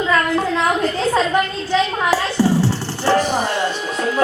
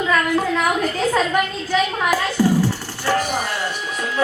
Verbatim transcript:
ग्रामांचं नाव घेते सर्वांनी. जय महाराष्ट्र. जय महाराष्ट्र.